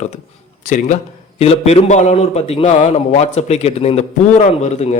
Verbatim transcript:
சரிங்களா. இதில் பெரும்பாலானோர் பார்த்தீங்கன்னா நம்ம வாட்ஸ்அப்லேயே கேட்டிருந்தேன், இந்த பூரான் வருதுங்க,